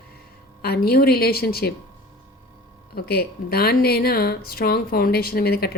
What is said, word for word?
ఆ new relationship okay దాన్నైనా strong foundation మీద కట్టడం